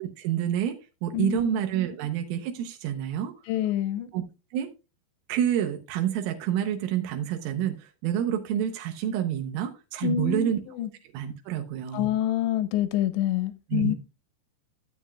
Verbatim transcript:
그 든든해." 뭐 이런 음. 말을 만약에 해 주시잖아요. 네. 어 그때 그 당사자 그 말을 들은 당사자는 '내가 그렇게 늘 자신감이 있나?' 잘 모르는 음. 경우들이 많더라고요. 아 네네네. 음. 네.